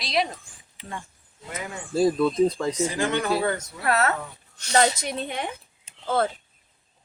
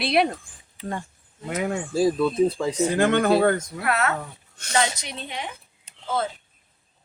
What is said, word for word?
है ना ना नहीं नहीं नहीं दो तीन स्पाइसेस सिनेमन होगा इसमें। हाँ दालचीनी है और